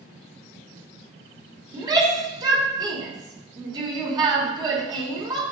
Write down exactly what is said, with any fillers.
Mister Penis, do you have good aim?